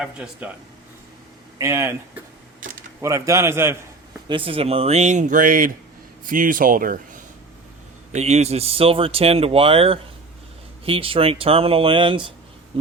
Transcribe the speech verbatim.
I've just done. And what I've done is I've, this is a marine grade fuse holder. It uses silver tinned wire, heat shrink terminal ends,